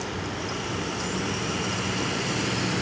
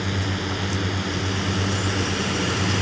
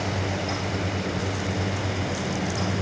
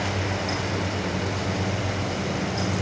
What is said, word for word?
(no speech)